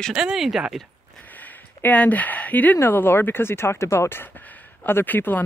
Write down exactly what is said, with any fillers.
and then he died. And he didn't know the Lord because he talked about other people on